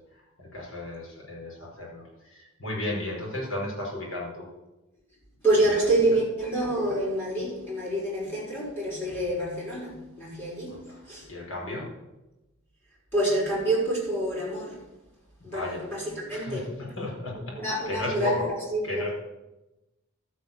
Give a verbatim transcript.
el caso es, es hacerlo. Muy bien, y entonces, ¿dónde estás ubicada tú? Pues yo ahora estoy viviendo en Madrid, en Madrid en el centro, pero soy de Barcelona, nací allí. ¿Y el cambio? Pues el cambio, pues por amor, ba- Vaya, básicamente. Una, que una no es mudanza poco, así que no, de...